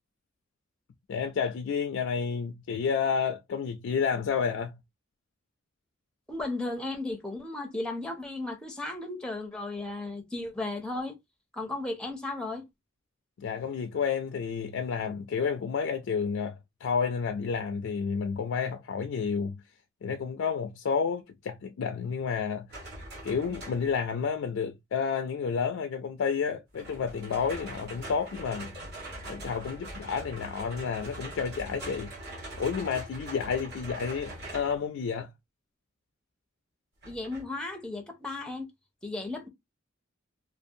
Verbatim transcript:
Dạ em chào chị Duyên, dạo này chị ờ, công việc chị đi làm sao vậy ạ? Cũng bình thường, em thì cũng ờ, chỉ làm giáo viên mà cứ sáng đến trường rồi ờ, chiều về thôi. Còn công việc em sao rồi? Dạ công việc của em thì em làm kiểu em cũng mới ra trường ờ, thôi nên là đi làm thì mình cũng phải học hỏi nhiều, thì nó cũng có một số trục trặc nhất định, nhưng mà kiểu mình đi làm á, mình được ờ, những người lớn hơn trong công ty á, nói chung là tiền bối thì họ cũng tốt với mình, họ cũng giúp đỡ này nọ nên là nó cũng trôi chảy chị. Ủa nhưng mà chị đi dạy thì chị dạy ờ, môn gì ạ? Chị dạy môn hóa, chị dạy cấp ba em. Chị dạy lớp